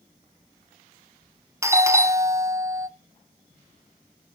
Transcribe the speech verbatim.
(no speech)